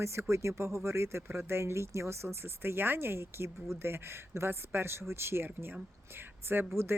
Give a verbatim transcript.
Сьогодні поговорити про день літнього сонцестояння, який буде двадцять першого червня. Це буде